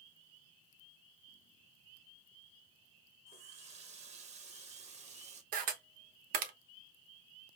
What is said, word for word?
(no speech)